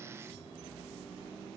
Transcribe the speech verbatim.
(no speech)